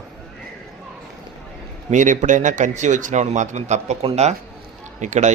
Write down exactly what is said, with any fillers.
మీరు ఎప్పుడైనా కంచి వచ్చినప్పుడు మాత్రం తప్పకుండా ఇక్కడ